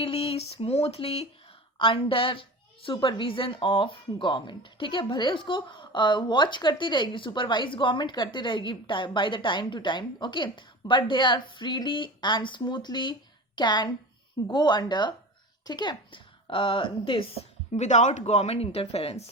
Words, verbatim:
freely, smoothly under supervision of government. ठीक है, भले उसको वॉच uh, करती रहेगी, सुपरवाइज गवर्नमेंट करती रहेगी by the time to time, okay, but they are freely and smoothly can go under, ठीक है, दिस विदाउट गवर्नमेंट इंटरफेरेंस।